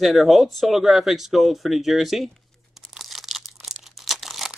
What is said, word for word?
Alexander Holtz, holographics gold for New Jersey.